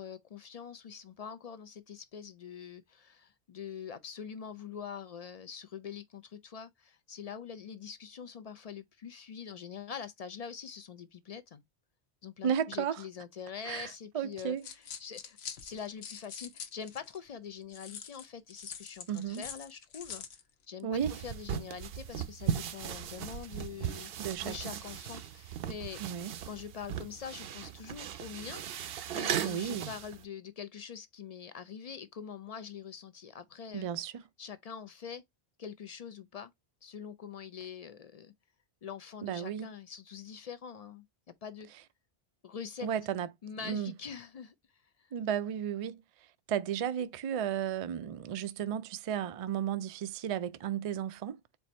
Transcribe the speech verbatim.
heu, confiance, où ils sont pas encore dans cette espèce de de absolument vouloir, heu, se rebeller contre toi, c'est là où la les discussions sont parfois les plus fluides. En général, à cet âge-là aussi, ce sont des pipelettes. Ils ont plein de sujets qui D'accord. les intéressent et puis, heu, OK. c'est c'est l'âge le plus facile. J'aime pas trop faire des généralités, en fait et c'est ce que je suis en train Mmh de mh. faire là, je trouve. J'aime pas Oui. trop faire des généralités parce que ça dépend vraiment de De de chacun. chaque enfant. Mais Oui. quand je parle comme ça, je pense toujours au mien et je Oui. parle de de quelque chose qui m'est arrivé et comment moi je l'ai ressenti. Après, heu, Bien sûr. chacun en fait quelque chose ou pas, selon comment il est, heu, l'enfant de Bah oui. chacun. Ils sont tous différents, hein. Il y a pas de Ouais, recette tu en as mmh. magique. Bah oui, oui, oui. Tu as déjà vécu, hem, justement, tu sais, un un moment difficile avec un de tes enfants?